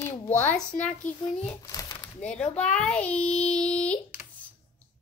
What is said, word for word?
What snacky ingredients? Little bites.